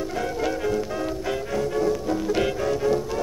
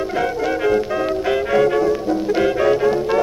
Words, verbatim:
(no speech)